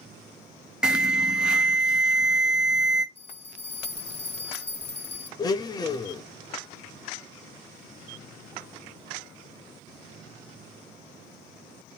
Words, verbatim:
(no speech)